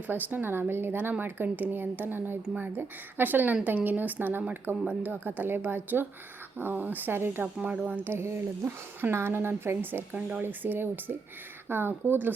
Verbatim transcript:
First ನಾನು ಆಮೇಲೆ ನಿಧಾನ ಮಾಡ್ಕೊತೀನಿ ಅಂತ ನಾನು ಇದು ಮಾಡಿದೆ. ಅಷ್ಟರಲ್ಲಿ ನನ್ನ ತಂಗಿನೂ ಸ್ನಾನ ಮಾಡ್ಕೊಂಬಂದು ಅಕ್ಕ ತಲೆ ಬಾಚು ಸ್ಯಾರಿ ಡ್ರಾಪ್ ಮಾಡು ಅಂತ ಹೇಳಿದ್ಲು. ನಾನು ನನ್ನ ಫ್ರೆಂಡ್ಸ್ ಸೇರ್ಕೊಂಡು ಅವಳಿಗೆ ಸೀರೆ ಉಡಿಸಿ ಕೂದಲು